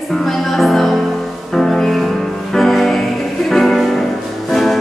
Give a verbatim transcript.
My last song.